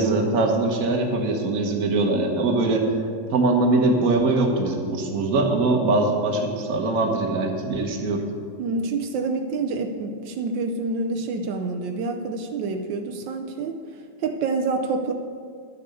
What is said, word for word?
tarzında bir şeyler yapabiliriz. Ona izin veriyorlar yani. Ama böyle tam anlamıyla boyama yoktu bizim kursumuzda ama bazı başka kurslarda vardır illa ki diye düşünüyorum. Hmm, çünkü seramik deyince hep, şimdi gözümün önünde şey canlanıyor. Bir arkadaşım da yapıyordu. Sanki hep benzer toprak